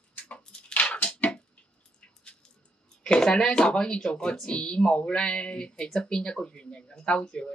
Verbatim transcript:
其實咧就可以做個子母咧，喺側邊一個圓形咁兜住佢。